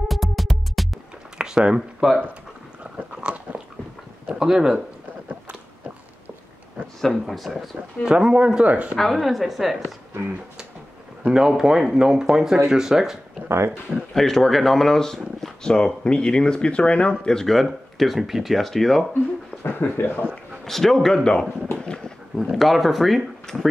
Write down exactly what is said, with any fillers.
Same. But I'll give it a seven point six. Mm. seven point six? I was going to say six. Mm. No point, no point six, like, just six? Alright. I used to work at Domino's, so me eating this pizza right now, it's good. Gives me P T S D though. Mm-hmm. Yeah. Still good though. Got it for free. free